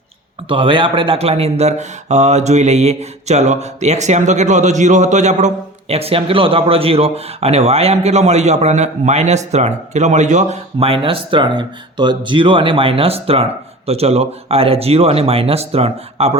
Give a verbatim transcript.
તો હવે આપણે દાખલાની અંદર જોઈ લઈએ. ચલો, તો એક્સ આમ તો કેટલો હતો? જીરો હતો જ આપણો. એક્સ આમ કેટલો હતો આપણો? જીરો. અને વાય આમ કેટલો મળી ગયો આપણને? માઇનસ ત્રણ. કેટલો મળી ગયો? માઇનસ ત્રણ એમ. તો જીરો અને માઇનસ ત્રણ. તો ચલો આ રહ્યા જીરો અને માઇનસ ત્રણ આપણો